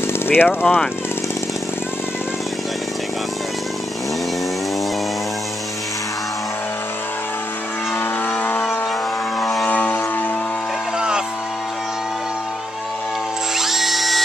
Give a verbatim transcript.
We are on. Take off first.